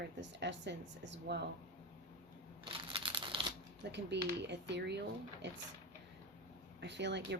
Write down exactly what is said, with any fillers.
this essence as well. That can be ethereal. It's, I feel like you're